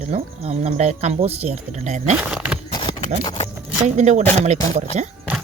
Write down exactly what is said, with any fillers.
നമ്മുടെ കമ്പോസ്റ്റ് ചേർത്തിട്ടുണ്ടായിരുന്നേ. അപ്പം അപ്പം ഇതിൻ്റെ കൂടെ നമ്മളിപ്പം കുറച്ച്